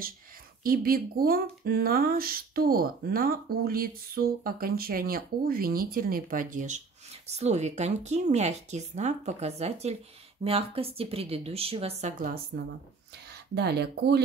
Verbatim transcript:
И бегом на что? На улицу. Окончание У, винительный падеж. В слове коньки мягкий знак, показатель мягкости предыдущего согласного. Далее. Коля